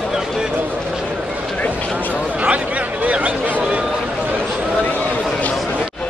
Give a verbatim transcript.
علي بيعمل ايه؟ علي بيعمل ايه؟